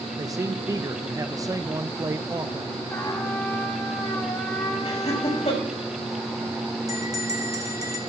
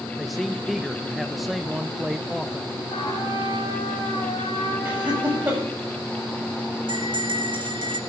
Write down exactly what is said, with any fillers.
They seem eager to have the same one played often.